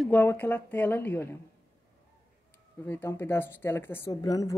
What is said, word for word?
Igual aquela tela ali, olha. Vou aproveitar um pedaço de tela que tá sobrando. Vou